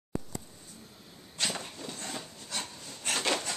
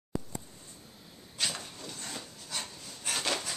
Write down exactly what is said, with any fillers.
(no speech)